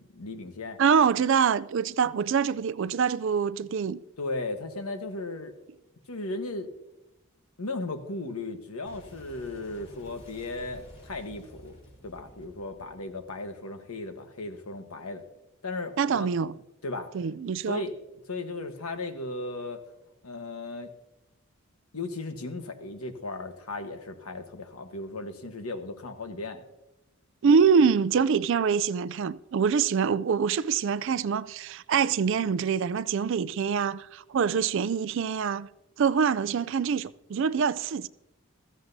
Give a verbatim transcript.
李秉宪。啊，我知道，我知道，我知道这部电，我知道这部这部电影。对，他现在就是就是人家没有什么顾虑，只要是说别太离谱，对吧？比如说把这个白的说成黑的，把黑的说成白的，但是那倒没有。对吧？对，你说。所以所以就是他这个呃，尤其是警匪这块儿，他也是拍的特别好。比如说这《新世界》，我都看了好几遍。嗯，警匪片我也喜欢看，我是喜欢我我我是不喜欢看什么爱情片什么之类的，什么警匪片呀，或者说悬疑片呀、科幻的，我喜欢看这种，我觉得比较刺激。